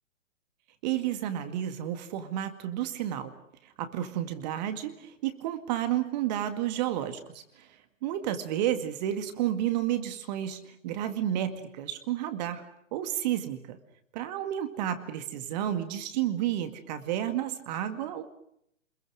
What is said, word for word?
Eles analisam o formato do sinal, a profundidade e comparam com dados geológicos. Muitas vezes, eles combinam medições gravimétricas com radar ou sísmica para aumentar a precisão e distinguir entre cavernas, água